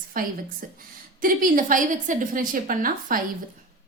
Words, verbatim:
Five X. திருப்பி இந்த five எக்ஸை டிஃபரன்ஷியேட் பண்ணால் ஃபைவ்.